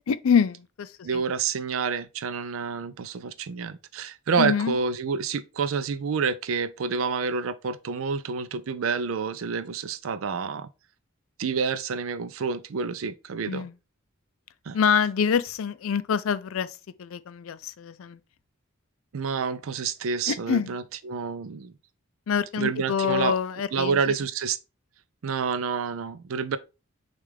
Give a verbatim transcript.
Questo sì. Devo rassegnare, cioè non non posso farci niente. Però Mh-mh. ecco, sicur si cosa sicura è che potevamo avere un rapporto molto, molto più bello se lei fosse stata diversa nei miei confronti, quello sì, Mh. capito? Eh. Ma diversa in in cosa vorresti che lei cambiasse, ad esempio? Ma un po' se stessa, dovrebbe un attimo mhmm, Ma perché è un dovrebbe un attimo la tipo è lavorare rigida? su se s no, no, no, dovrebbe